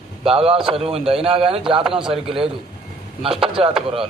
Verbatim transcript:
బాగా చదువు ఉంది, అయినా కానీ జాతకం సరిగ్గా లేదు, నష్ట జాతకురాలు.